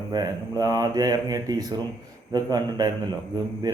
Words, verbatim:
നമ്മൾ ആദ്യം ഇറങ്ങിയ ടീസറും ഇതൊക്കെ കണ്ടിട്ടുണ്ടായിരുന്നല്ലോ. ഗംഭീര